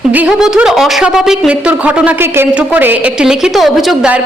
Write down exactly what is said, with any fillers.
গৃহবধূর অস্বাভাবিক মৃত্যুর ঘটনাকে কেন্দ্র করে একটি লিখিত অভিযোগ দায়ের